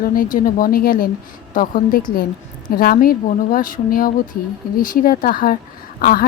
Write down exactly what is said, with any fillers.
পালনের জন্য বনে গেলেন, তখন দেখলেন রামের বনবাস শুনে অবধি ঋষিরা তাহার আহার